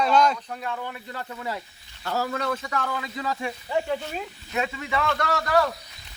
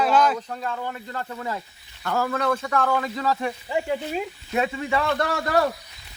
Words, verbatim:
ওর সঙ্গে আরো অনেকজন আছে মনে হয়, আমার মনে হয় ওর সাথে আরো অনেকজন আছে। এই কে তুমি? কে তুমি? দাঁড়াও দাঁড়াও দাঁড়াও,